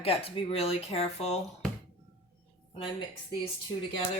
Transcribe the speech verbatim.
I've got to be really careful when I mix these two together.